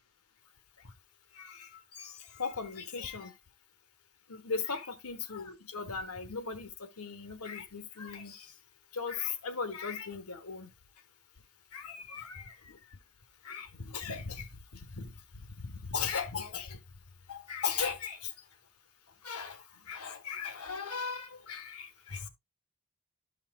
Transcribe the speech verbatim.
Poor communication. They stop talking to each other. Like nobody is talking, nobody is listening. Just everybody just doing their own.